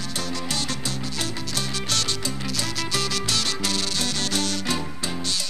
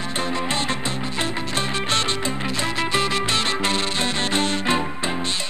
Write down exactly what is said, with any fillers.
(no speech)